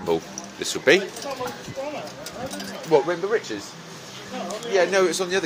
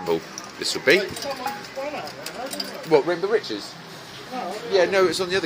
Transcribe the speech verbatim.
This would be. What, Rainbow Riches? Yeah, no, it's on the other.